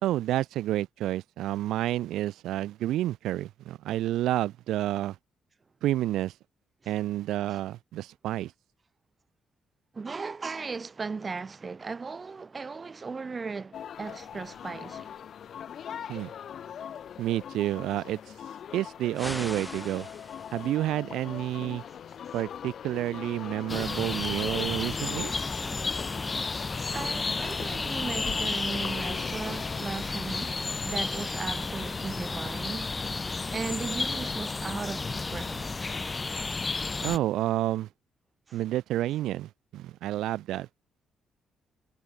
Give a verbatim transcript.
Oh, that's a great choice. Uh, mine is uh, green curry. You know, I love the creaminess and uh, the spice. Green curry is fantastic. I've al- I always order it extra spicy. Hmm. Me too. Uh, it's it's the only way to go. Have you had any particularly memorable meal recently? I went to a Mediterranean restaurant last week that was absolutely divine, and the hummus was out of this world. Oh, um, Mediterranean. Hmm, I love that.